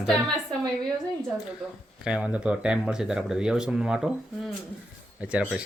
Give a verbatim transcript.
સમય વયો જાય ને જતો તો કાંઈ વાંધો ટાઈમ મળશે ત્યારે આપણે જઈ આવીશું માટો અત્યારે આપણે